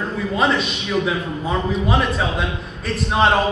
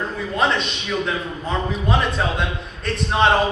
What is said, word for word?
We want to shield them from harm. We want to tell them it's not all